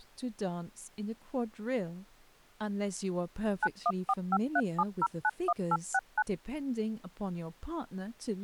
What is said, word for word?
to dance in a quadrille, unless you are perfectly familiar with the figures, depending upon your partner to